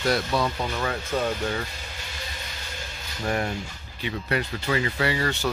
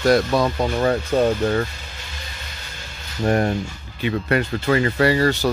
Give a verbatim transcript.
that bump on the right side there. Then keep it pinched between your fingers so